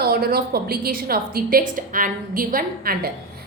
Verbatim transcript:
order of publication of the text and given under.